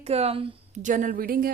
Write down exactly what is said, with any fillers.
एक general reading है